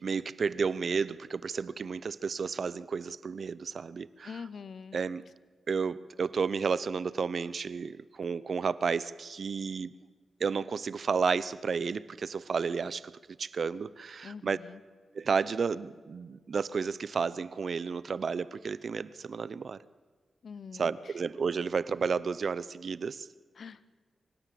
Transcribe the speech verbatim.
meio que perder o medo, porque eu percebo que muitas pessoas fazem coisas por medo, sabe. Uhum. Eh, eu eu tô me relacionando atualmente com com um rapaz que eu não consigo falar isso pra ele, porque se eu falo ele acha que eu tô criticando, mas Uhum. metade da das coisas que fazem com ele no trabalho é porque ele tem medo de ser mandado embora, Hum. sabe. Por exemplo, hoje ele vai trabalhar doze horas seguidas